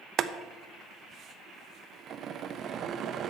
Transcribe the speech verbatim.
(no speech)